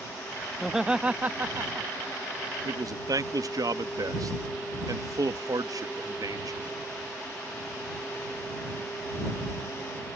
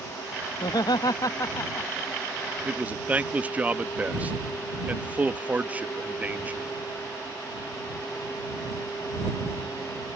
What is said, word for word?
It was a thankless job at best, and full of hardship and danger.